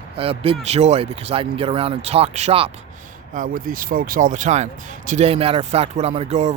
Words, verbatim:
a big joy because I can get around and talk shop uh, with these folks all the time. Today, matter of fact, what I'm going to go over